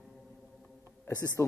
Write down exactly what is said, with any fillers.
Es ist